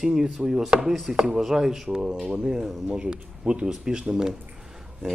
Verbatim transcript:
Цінюють свою особистість і вважають, що вони можуть бути успішними